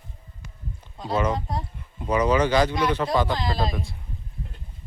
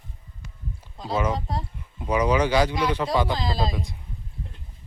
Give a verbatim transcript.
বড় বড় বড় গাছগুলো তো সব পাতা ফেটে যাচ্ছে।